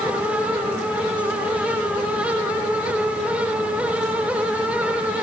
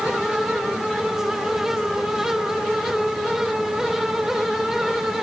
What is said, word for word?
(no speech)